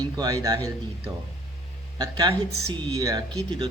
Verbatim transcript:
ko ay dahil dito. At kahit si uh, Kitty